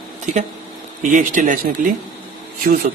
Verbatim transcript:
ठीक है, ये स्टेलाइजेशन के लिए यूज होता है।